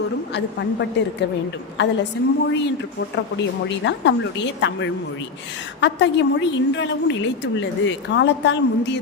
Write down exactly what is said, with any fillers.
தோறும் அது பண்பட்டு இருக்க வேண்டும். அதில் செம்மொழி என்று போற்றக்கூடிய மொழி தான் நம்மளுடைய தமிழ் மொழி. அத்தகைய மொழி இன்றளவும் நிலைத்துள்ளது. காலத்தால் முந்திய